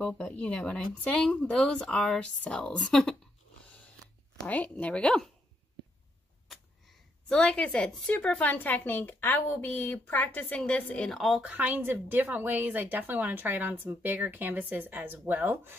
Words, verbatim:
typo, but you know what I'm saying. Those are cells. All right, there we go. So like I said, super fun technique. I will be practicing this in all kinds of different ways. I definitely want to try it on some bigger canvases as well.